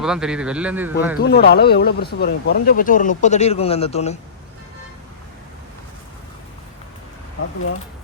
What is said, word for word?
இப்போதான் தெரியுது வெளில இருந்து இது தூணோட அளவு எவ்வளவு பெருசு பாருங்க. குறைஞ்சபட்சம் ஒரு முப்பது அடி இருக்குங்க அந்த தூண். பாத்துவா